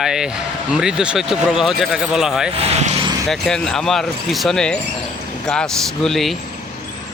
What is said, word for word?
মৃদু শৈত্যপ্রবাহ যেটাকে বলা হয়। দেখেন আমার পিছনে গাছগুলি